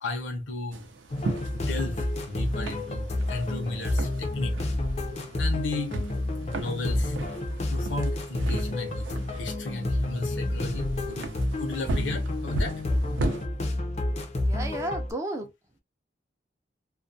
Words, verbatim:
I want to delve deeper into Andrew Miller's technique and the novel's profound engagement with history and human psychology. Would you love to hear about that? Yeah, yeah, go.